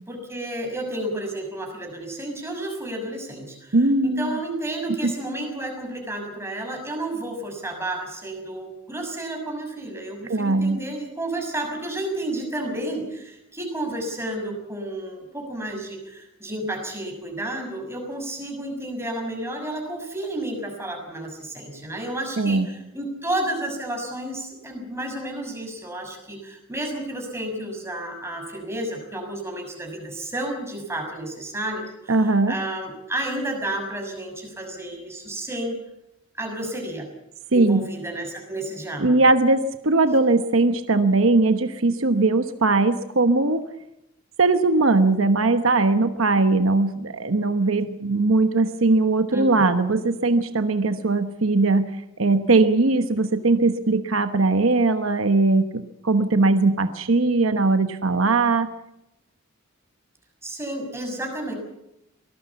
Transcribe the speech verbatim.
Porque eu tenho, por exemplo, uma filha adolescente, eu já fui adolescente. Então Hum. eu entendo que esse momento é complicado pra ela, eu não vou forçar a barra sendo grosseira com a minha filha, eu prefiro Claro. entender e conversar, porque eu já entendi também que conversando com um pouco mais de de empatia e cuidado, eu consigo entender ela melhor e ela confia em mim pra falar como ela se sente, né. Eu acho que Sim. em todas as relações é mais ou menos isso, eu acho que mesmo que você tenha que usar a firmeza, porque alguns momentos da vida são de fato necessários, Aham. hã, ainda dá pra gente fazer isso sem a grosseria Sim. envolvida nessa nesse E diálogo. às vezes para o adolescente também é difícil ver os pais como seres humanos, é mais: "Ah, é meu pai", não eh, não vê muito, assim, o outro lado. Uhum. Você sente também que a sua filha, eh, tem isso? Você tenta explicar pra ela, eh, como ter mais empatia na hora de falar? Sim, exatamente.